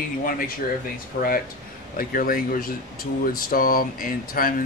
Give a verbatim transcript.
You want to make sure everything's correct, like your language to install and time